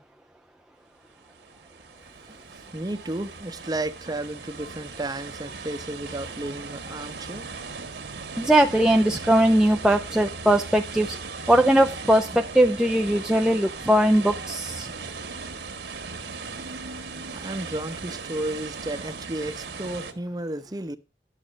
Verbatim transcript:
Me too. It's like traveling to different times and places without leaving your armchair. Exactly, and discovering new pers- perspectives. What kind of perspective do you usually look for in books? I'm drawn to stories that actually explore human resilience.